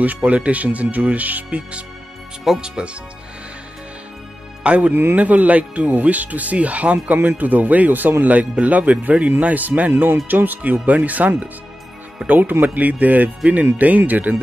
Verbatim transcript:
Jewish politicians and Jewish speaks, spokespersons. I would never like to wish to see harm come into the way of someone like beloved, very nice man Noam Chomsky or Bernie Sanders. But ultimately they have been endangered and